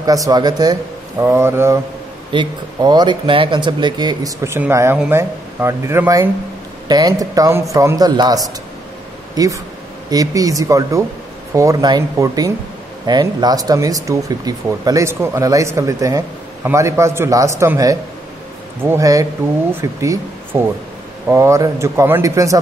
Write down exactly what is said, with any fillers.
का स्वागत है और एक और एक नया कंसेप्ट लेके इस क्वेश्चन में आया हूं मैं। Determine tenth term from the last if A P is equal to four nine fourteen and last term is to fifty four. पहले इसको एनालाइज कर लेते हैं। हमारे पास जो लास्ट टर्म है वो है टू फिफ्टी फोर और जो कॉमन डिफरेंस